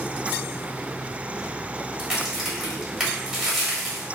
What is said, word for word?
(no speech)